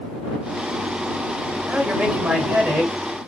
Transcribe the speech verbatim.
Now you're making my head ache.